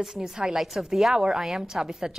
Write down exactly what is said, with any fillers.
This news highlights of the hour. I am Tabitha.